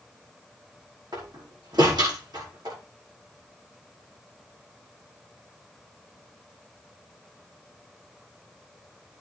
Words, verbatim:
(no speech)